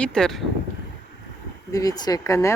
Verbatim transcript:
Вітер. Дивіться, яке небо.